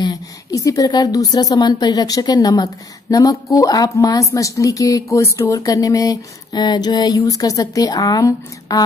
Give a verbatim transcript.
हैं। इसी प्रकार दूसरा समान परिरक्षक है नमक। नमक को आप मांस मछली के को स्टोर करने में जो है यूज कर सकते हैं। आम